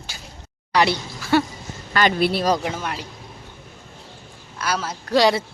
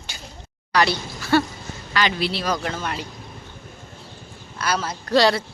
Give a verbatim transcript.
માડી હાડવીની વગણ માડી આમાં ઘર